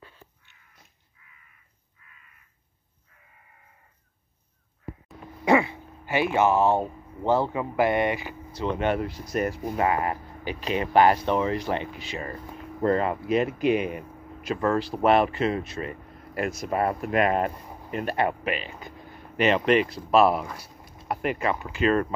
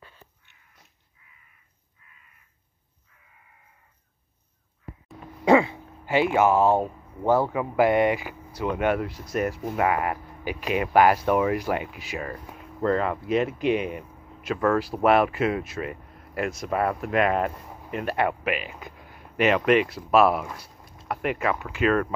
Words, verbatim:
Hey y'all, welcome back to another successful night at Campfire Stories Lancashire, where I've yet again traversed the wild country and survived the night in the outback. Now, Bix and Boggs, I think I procured my